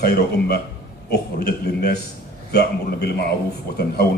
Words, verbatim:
خير أمة أخرجت للناس تأمرون بالمعروف وتنهون